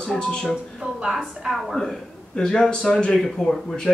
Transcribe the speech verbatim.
It's a show. The last hour. Yeah. There's got Sanjay Kapoor, which